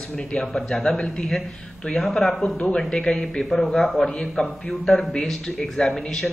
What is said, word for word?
Minute यहाँ पर ज़्यादा मिलती है। तो यहाँ पर आपको दो घंटे का ये पेपर होगा और ये कंप्यूटर बेस्ड एग्जामिनेशन